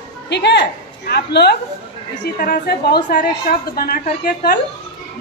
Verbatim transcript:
ठीक है। आप लोग इसी तरह से बहुत सारे शब्द बना करके कल